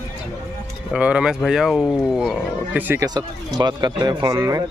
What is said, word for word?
और रमेश भैया वो किसी के साथ बात करते हैं फ़ोन में।